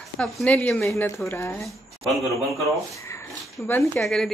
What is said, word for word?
अपने लिए मेहनत हो रहा है। बंद करो बंद करो। बंद क्या करें?